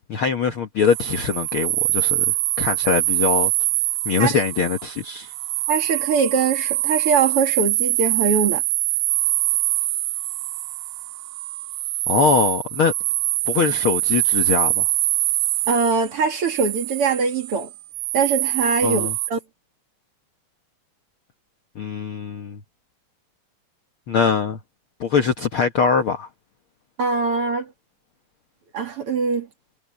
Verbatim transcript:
你还有没有什么别的提示能给我？就是看起来比较明显一点的提示。它是可以跟手，它是要和手机结合用的。哦，那不会是手机支架吧？呃，它是手机支架的一种，但是它有嗯灯。嗯，那不会是自拍杆儿吧？啊，然后嗯，